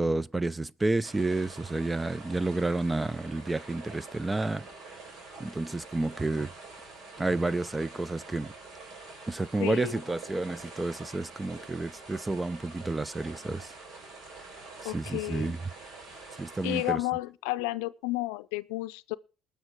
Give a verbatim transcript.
varias especies, o sea, ya, ya lograron a- el viaje interestelar, entonces como que hay varios, hay cosas que, o sea, como varias Sí, situaciones y todo eso, o sea, es como que de, de eso va un poquito la serie, ¿sabes? Sí, ok. sí, sí, sí, está muy Y interesante. digamos, hablando como de gusto.